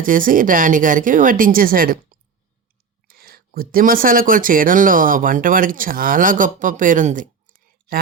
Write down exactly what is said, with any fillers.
చేసి రాణిగారికి వడ్డించేశాడు. గుత్తి మసాలా కూర చేయడంలో ఆ వంటవాడికి చాలా గొప్ప పేరుంది.